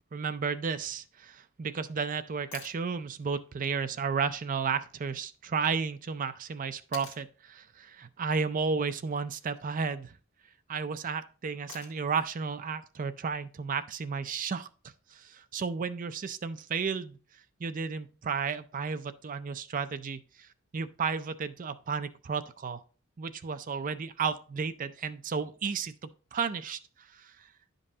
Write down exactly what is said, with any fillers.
Remember this, because the network assumes both players are rational actors trying to maximize profit. I am always one step ahead. I was acting as an irrational actor trying to maximize shock. So when your system failed, you didn't pri- pivot to a new strategy. You pivoted to a panic protocol, which was already outdated and so easy to punish.